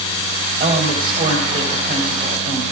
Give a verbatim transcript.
elements or a, a principle. Um,